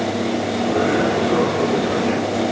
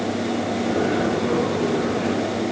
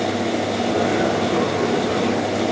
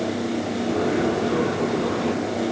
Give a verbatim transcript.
(no speech)